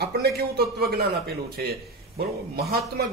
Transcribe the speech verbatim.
આપણને કેવું તત્વજ્ઞાન આપેલું છે, બરોબર? મહાત્મા